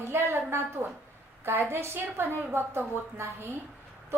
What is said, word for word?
पहिल्या लग्नातून कायदेशीरपणे विभक्त होत नाही, तो